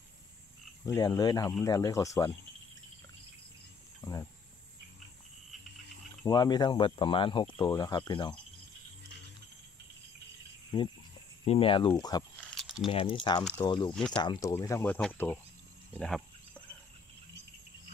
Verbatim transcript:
มันแล่นเลยนะครับมันแล่นเลยเขาสวนว่ามีทั้งเบิดประมาณหกตัวนะครับพี่น้องนี่นี่แม่ลูกครับแม่มีสามตัวลูกมีสามตัวมีทั้งเบิดหกตัวนี่นะครับ